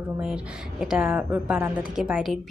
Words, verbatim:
রুমের এটা বারান্দা থেকে বাইরের